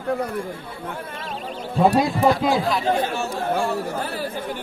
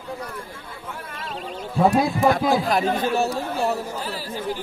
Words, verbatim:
छब्बीस पच्चीस